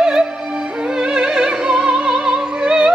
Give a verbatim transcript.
(no speech)